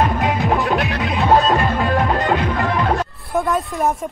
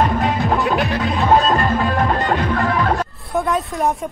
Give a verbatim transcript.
so guys फिलहाल से